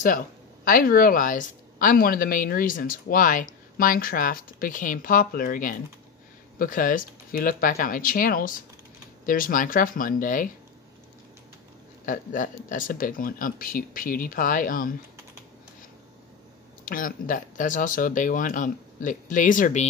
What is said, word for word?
So, I've realized I'm one of the main reasons why Minecraft became popular again. Because, if you look back at my channels, there's Minecraft Monday. That, that that's a big one. Um, Pew PewDiePie. Um, uh, that that's also a big one. Um, La Lazarbeam.